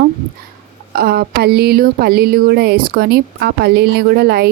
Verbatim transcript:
పల్లీలు పల్లీలు కూడా వేసుకొని ఆ పల్లీలని కూడా లైట్